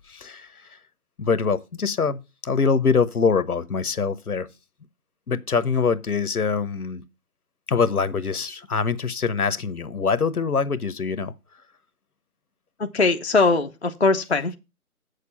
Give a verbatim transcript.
But well, just a, a little bit of lore about myself there. But talking about this, um, about languages, I'm interested in asking you, what other languages do you know? Okay, so of course Spanish.